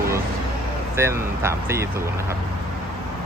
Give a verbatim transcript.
เส้นสามสี่ศูนย์นะครับ